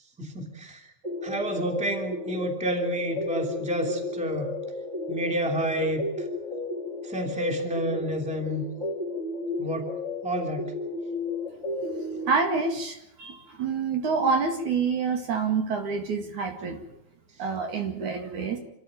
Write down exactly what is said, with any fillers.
I was hoping you would tell me it was just uh, media hype, sensationalism, what all that. I wish, mm, though honestly, uh, some coverage is hybrid uh, in weird ways.